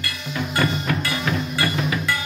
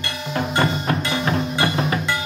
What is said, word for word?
(no speech)